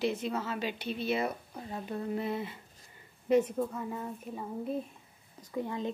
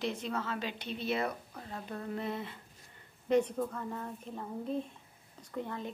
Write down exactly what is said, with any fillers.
daisy वहाँ बैठी हुई है और अब मैं डेज़ी को खाना खिलाऊँगी, उसको यहाँ ले